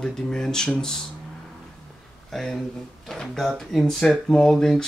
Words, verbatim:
the dimensions, and that inset moldings